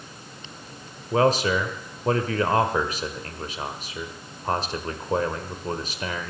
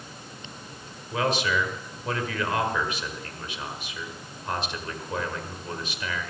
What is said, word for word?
"Well, sir, what have you to offer?" said the English officer, positively quailing before the stern